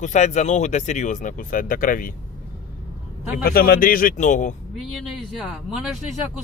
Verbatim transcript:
Кусать за ногу, да серйозно кусать, до крові. І потім одріжуть ногу. Мені не можна. Мене ж не можна кусати.